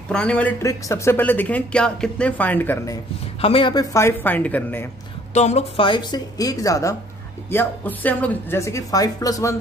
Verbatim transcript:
पुराने वाली ट्रिक सबसे पहले देखें क्या कितने फाइंड करने हैं। हमें यहाँ पे फाइव फाइंड करने हैं, तो हम लोग फाइव से एक ज़्यादा या उससे हम लोग जैसे कि फाइव प्लस वन